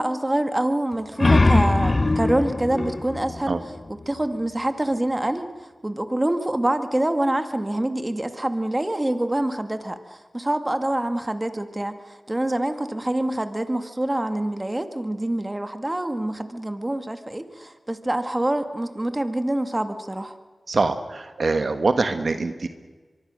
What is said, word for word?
أصغر أو ملفوفة ك كroll كده بتكون أسهل آه. وبتاخد مساحات تخزين أقل، وبيبقوا كلّهم فوق بعض كده، وأنا عارفة إني هامد إيدي أسحب ملاية هي جواها مخداتها، مش هاقعد بقى أدوّر على مخدات وبتاع، لأن أنا زمان كنت باخلّي المخدات مفصولة عن الملايات، ودي الملاية لوحدها والمخدات جنبهم ومش عارفة إيه، بس لأ الحوار مس متعب جدًا وصعب بصراحة. صعب. آآ واضح إن أنتِ